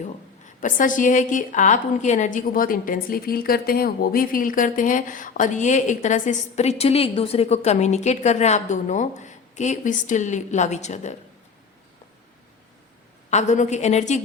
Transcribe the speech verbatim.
हो। पर सच ये है कि आप उनकी एनर्जी को बहुत इंटेंसली फील करते हैं, वो भी फील करते हैं, और ये एक तरह से स्पिरिचुअली एक दूसरे को कम्युनिकेट कर रहे हैं आप दोनों कि we still love each other. आप दोनों की एनर्जी